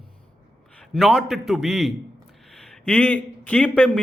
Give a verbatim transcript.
not to be. ఈ keep a